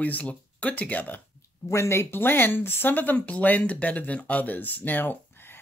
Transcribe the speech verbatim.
always look good together. When they blend, some of them blend better than others. Now,